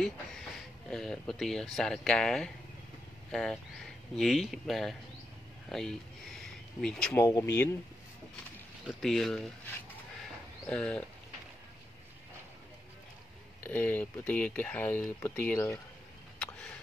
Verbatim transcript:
bột tì xà cá nhí và hay mình màu của miến bột tì bột tì cái hai bột tì